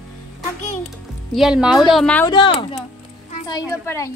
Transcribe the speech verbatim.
Aquí. ¿Y el Mauro, no, Mauro? Se ha ido para allá.